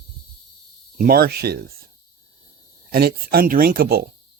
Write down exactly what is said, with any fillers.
marshes, and it's undrinkable.